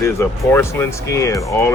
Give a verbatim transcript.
There's a porcelain skin all